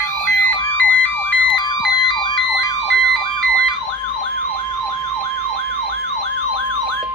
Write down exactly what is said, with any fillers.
(no speech)